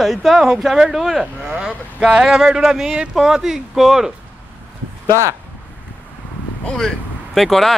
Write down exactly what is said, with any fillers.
Então, vamos puxar verdura. Não. Carrega a verdura minha e ponta e couro. Tá. Vamos ver. Tem coragem?